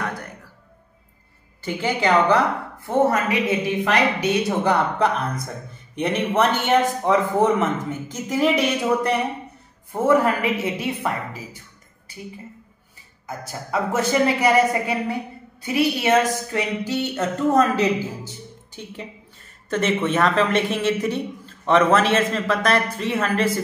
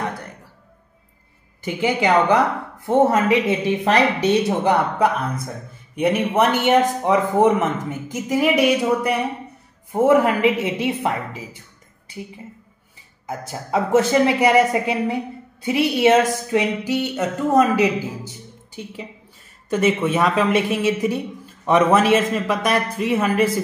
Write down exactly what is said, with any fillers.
आ जाएगा। ठीक है, क्या होगा four hundred eighty five days होगा आपका आंसर। यानी वन ईयर्स और फोर मंथ में कितने डेज होते हैं? Four hundred eighty five days होते हैं। ठीक है, अच्छा अब क्वेश्चन में क्या रहा है सेकंड में, three years twenty two hundred days. ठीक है, तो देखो यहाँ पे हम लिखेंगे थ्री और वन ईयर्स में पता है थ्री हंड्रेड